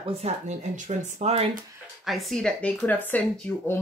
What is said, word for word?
was happening and transpiring, I see that they could have sent you home